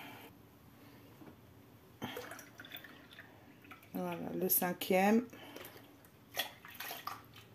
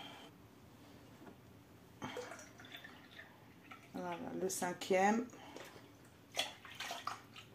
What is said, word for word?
Voilà, le cinquième.